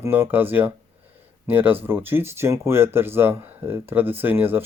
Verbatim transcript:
pewna okazja nieraz wrócić. Dziękuję też za tradycyjnie za